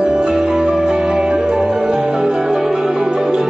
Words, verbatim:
(no speech)